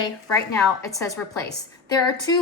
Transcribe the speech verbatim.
Right now it says replace. There are two